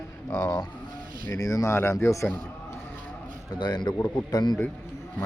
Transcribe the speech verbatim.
ഇനി ഇത് നാലാം തീയതി അവസാനിക്കും. എന്താ എൻ്റെ കൂടെ കുട്ടനുണ്ട്.